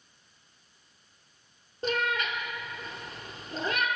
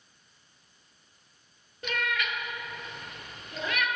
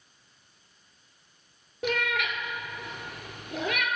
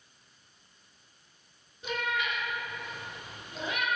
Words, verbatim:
(no speech)